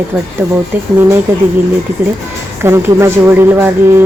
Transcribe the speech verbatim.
वाटतं बहुतेक. मी नाही कधी गेले तिकडे, कारण की माझे वडील वारले